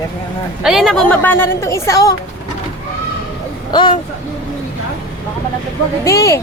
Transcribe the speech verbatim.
Ayan na, bumaba na rin tong isa, oh. Oh. Di.